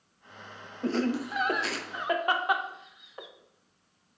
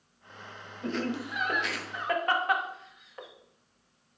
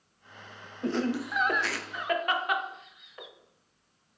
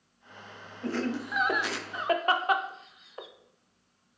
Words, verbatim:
(no speech)